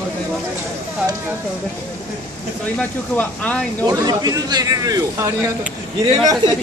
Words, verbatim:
そう今曲は愛の。俺に水で入れるよ。ありがとう。入れない。